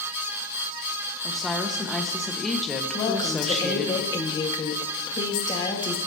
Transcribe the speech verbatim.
Osiris and Isis of Egypt were associated. Welcome to Inbit India Group. Please dial